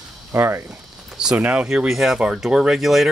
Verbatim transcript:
All right, so now here we have our door regulator.